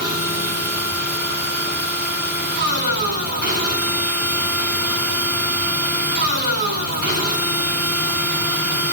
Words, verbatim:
(no speech)